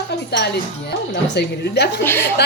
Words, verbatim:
Kami talent niya. Wala ko sa inyo.